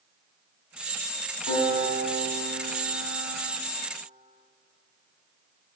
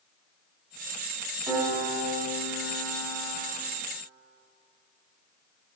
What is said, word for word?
(no speech)